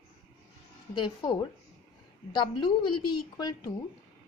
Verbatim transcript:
Therefore, W will be equal to